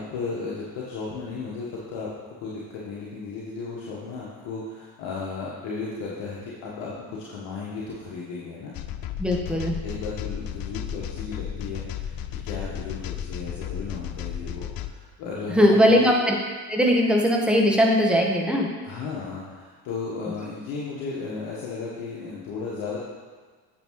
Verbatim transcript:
आप जब तक जॉब में नहीं होते तब तक आपको कोई दिक्कत नहीं, लेकिन धीरे-धीरे वो जॉब ना आपको अ, प्रेरित करता है कि अब आप कुछ कमाएँगे तो खरीदेंगे, है ना? बिल्कुल। एक बार फिर ज़रूर पॉलिसी भी रहती है कि क्या फ़िज़ूल खर्ची है, ऐसा थोड़ी ना होता है ये वो। पर हाँ, भले ही आप खरीदें लेकिन कम से कम सही दिशा में तो जाएँगे ना? हाँ, तो अ, जी। ये मुझे अ, ऐसा लगा कि अ, थोड़ा ज़्यादा